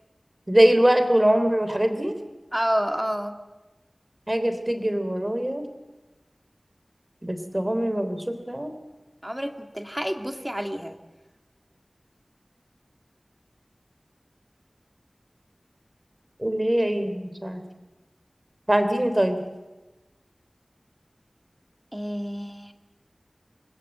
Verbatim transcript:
زي الوقت والعمر والحاجات دي. اه اه. حاجة بتجري ورايا بس عمري ما بشوفها. عمرك ما بتلحقي تبصي عليها. اللي هي ايه مش عارفة، ساعديني طيب. آه